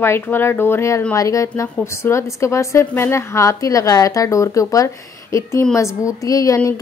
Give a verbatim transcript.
White वाला door है अलमारी का, इतना खूबसूरत। इसके पास सिर्फ मैंने हाथ ही लगाया था डोर के ऊपर, इतनी मजबूती है, यानी कि